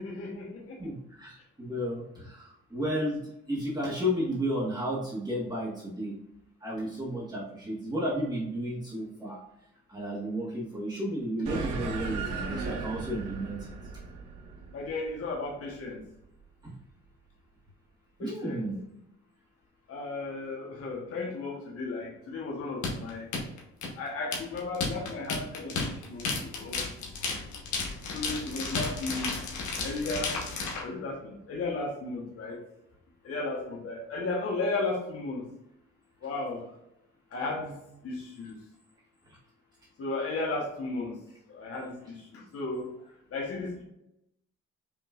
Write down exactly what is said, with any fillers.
Well, well, if you can show me the way on how to get by today, I will so much appreciate it. What have you been doing so far and has been working for you? Show me the way. Let me know where you can so I can also implement it. Again, it's all about patience. Patience. Hmm. Uh, trying to work today, like today was one of my. I, I could remember that thing I had kind of difficult because it was last month, earlier, was it last month? Earlier last month, right? Earlier last month, I- earlier, no, earlier last two months. Wow, I had these issues. So earlier last two months, I had this issue. So, like, see this